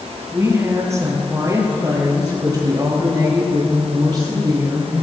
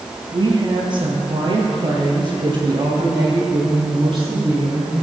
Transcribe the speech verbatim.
We had some quiet plays which we alternated with the course of the year.